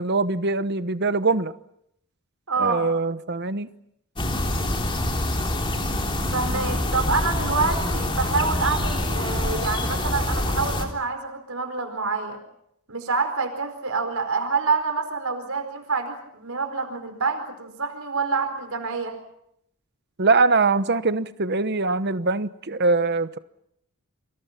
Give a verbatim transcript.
اللي هو بيبيع لي بيبيع لي جمله. اه آه، فاهماني؟ فهماك. طب انا دلوقتي بحاول اعمل آه، يعني مثلا انا بحاول مثلا عايزه احط مبلغ معين، مش عارفه يكفي او لا. هل انا مثلا لو زاد ينفع اجيب مبلغ من البنك تنصحني، ولا اعمل جمعيه؟ لا، انا انصحك ان انت تبعدي عن البنك. آه،